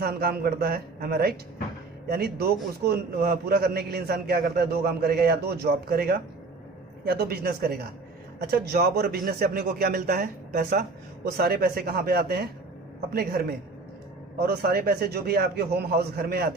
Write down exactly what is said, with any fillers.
इंसान काम करता है, एम आई राइट। यानी दो उसको पूरा करने के लिए इंसान क्या करता है, दो काम करेगा, या तो जॉब करेगा या तो बिजनेस करेगा। अच्छा, जॉब और बिजनेस से अपने को क्या मिलता है, पैसा। वो सारे पैसे कहाँ पे आते हैं, अपने घर में। और वो सारे पैसे जो भी आपके होम हाउस घर में आते हैं